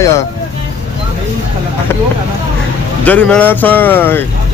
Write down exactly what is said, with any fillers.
जरी मेळ्याचा